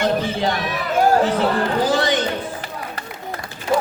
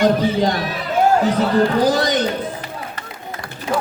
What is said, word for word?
Easy two points.